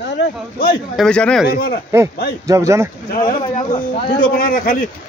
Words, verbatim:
ए भाई जाना है भाई, जाओ जाना वीडियो बना रहा खाली।